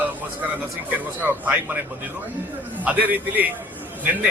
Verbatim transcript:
Nursing ಕೇರ್ಗೋಸ್ಕರ ಅವ್ರ ತಾಯಿ ಮನೆಗೆ ಬಂದಿದ್ರು. ಅದೇ ರೀತಿಲಿ ನಿನ್ನೆ